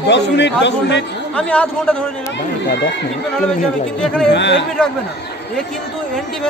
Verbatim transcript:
দশ মিনিট দশ মিনিট আমি আধ ঘন্টা ধরে নিলাম। কিন্তু এখানে হেলমেট রাখবে না, এ কিন্তু এন্টি